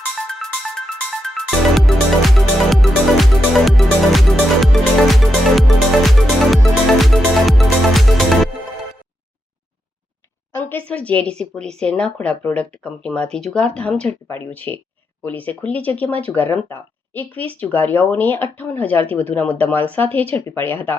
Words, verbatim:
Ankleshwar GIDC પોલીસે નાખોડા product કંપનીમાંથી જુગારધામ ઝડપી પાડ્યું છે। પોલીસે ખુલ્લી જગ્યામાં જુગાર રમતા એકવીસ જુગારીયાઓને અઠ્ઠાવન હજારથી વધુના મુદ્દામાલ સાથે ઝડપી પાડ્યા હતા।